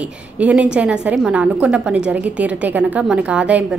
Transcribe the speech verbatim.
ఏ నుంచి అయినా సరే మనం అనుకున్న పని జరిగి తీరితే కనుక మనకు ఆదాయం